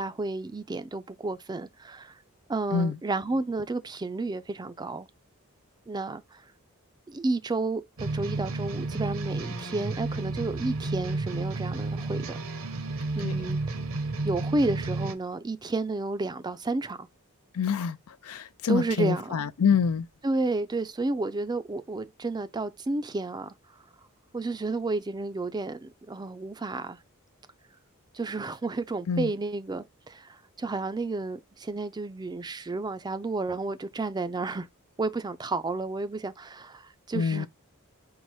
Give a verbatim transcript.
会一点都不过分。嗯，嗯。然后呢，这个频率也非常高。那一周呃，周一到周五基本上每天哎，可能就有一天是没有这样的会的。嗯，有会的时候呢，一天能有两到三场。这都么是这样。频繁，嗯。对对，所以我觉得我我真的到今天啊，我就觉得我已经有点，呃，无法就是我有一种嗯。被那个就好像那个现在就陨石往下落，然后我就站在那儿，我也不想逃了，我也不想就是嗯。